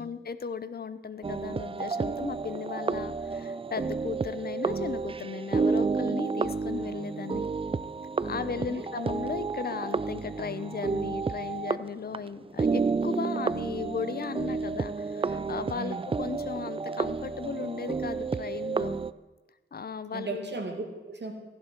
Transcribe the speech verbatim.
ఉంటే తోడుగా ఉంటుంది కదా! అనే ఉద్దేశంతో మా పిన్ని వాళ్ళ పెద్ద కూతురినైనా, చిన్న కూతురినైనా ఎవరో ఒకళ్ళని తీసుకొని వెళ్ళేదాన్ని. ఆ వెళ్ళిన క్రమంలో ఇక్కడ అంతే ఇంక ట్రైన్ జర్నీ, ట్రైన్ జర్నీలో ఇంక ఎక్కువ అది ఒడియా అన్నా కదా! ఆహ్, వాళ్ళకి కొంచెం అంత కంఫర్టబుల్ ఉండేది కాదు ట్రైన్‌లో. ఆహ్, అంటే వాళ్ళకి వచ్చా మీకు? సో